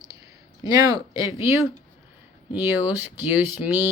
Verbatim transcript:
Now, if you, you excuse me.